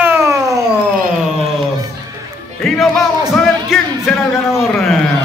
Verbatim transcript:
Y nos vamos a ver quién será el ganador.